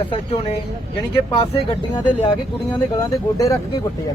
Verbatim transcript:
S H O ਨੇ ਯਾਨੀ ਕਿ ਪਾਸੇ ਗੱਡੀਆਂ ਤੇ ਲਿਆ ਕੇ ਕੁੜੀਆਂ ਦੇ ਗਲਾਂ ਤੇ ਗੋਡੇ ਰੱਖ ਕੇ ਕੁੱਟਿਆ।